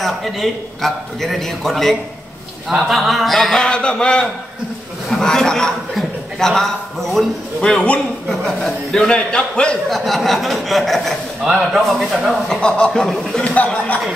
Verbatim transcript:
ให้ดีครับจะได้ดีคนเล็กตามมาตามมาตามมาตามมาตามมาตามมาเบื่อหุ้นเบื่อหุ้นเดี๋ยวnàyจับเฮ้ยเอาไว้มาจ้องมาพี่จับจ้อง